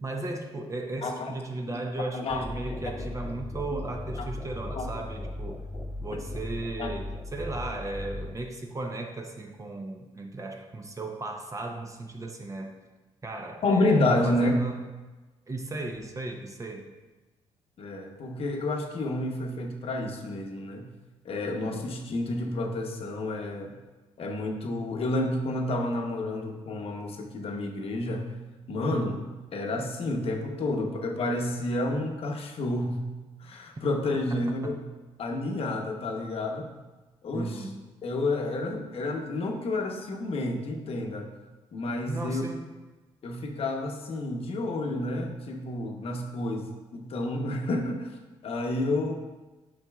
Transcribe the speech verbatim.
Mas é, tipo, e- esse tipo de atividade eu acho que meio que ativa muito a testosterona, sabe? Tipo, você, sei lá, é, meio que se conecta, assim, com, entre aspas, com o seu passado, no sentido assim, né? Cara, é, eu tô Hombridade, né? fazendo isso aí, isso aí, isso aí. É, porque eu acho que homem foi feito para isso mesmo, né? É, o nosso instinto de proteção é, é muito. Eu lembro que quando eu tava namorando com uma moça aqui da minha igreja, mano, era assim o tempo todo. Eu parecia um cachorro protegendo a ninhada, tá ligado? Oxe, Uhum. eu era, era. Não que eu era ciumento, entenda, mas Não, eu sim. eu ficava assim, de olho, né? Tipo, nas coisas. Então, aí eu.